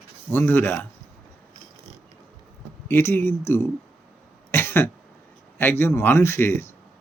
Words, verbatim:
বন্ধুরা, এটি কিন্তু একজন মানুষের